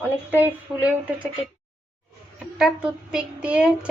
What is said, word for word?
অনেকটাই ফুলে উঠেছে কেক। একটা টুথপিক দিয়ে